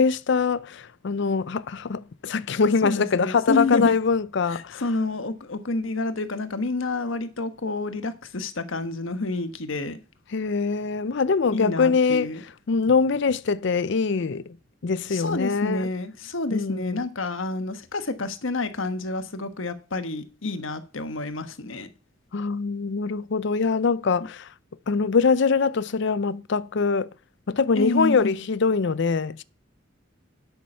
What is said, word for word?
した、あの、は、は、さっきも言いましたけど、そうですね。そ働かないれ文化。そのお、お国柄というか、なんかみんな割とこうリラックスした感じの雰囲気でへえ、まあでもいいなって逆に、いう。うんのんびりしてていいですよそうですね。ね。そううですね。なん。んかあのせかせかしてない感じはすごくやっぱりいいなって思いますね。あーなるほど。いや、なんか、あの、ブラジルだとそれは全く、まあ、多分日本よりええひどいので、